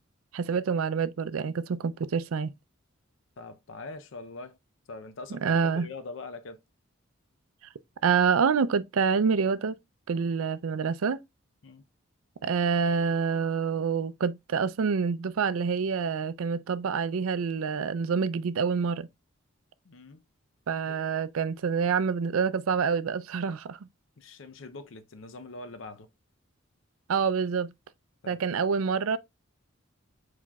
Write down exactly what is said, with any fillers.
حسابات ومعلومات برضه، يعني قسم كمبيوتر ساينس. طب عايش والله. طيب انت اصلا كنت بتحب اه الرياضة بقى على كده؟ اه آه، انا كنت علمي رياضة في ال- في المدرسة. مم. آه وكنت اصلا الدفعة اللي هي كان متطبق عليها النظام الجديد اول مرة. مم. فكانت ثانوية عامة بالنسبة لي كانت صعبة قوي بقى بصراحة. مش مش البوكلت، النظام اللي هو اللي بعده. اه بالظبط. طب فكان اول مرة.